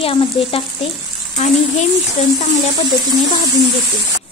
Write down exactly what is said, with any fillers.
यामध्ये टाकते आणि हे मिश्रण चांगल्या पद्धतीने भाजून घेते।